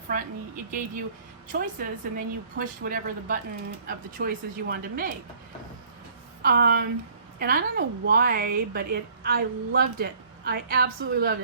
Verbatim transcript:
front, and it gave you choices, and then you pushed whatever the button of the choices you wanted to make. Um, and I don't know why, but it I loved it. I absolutely loved it.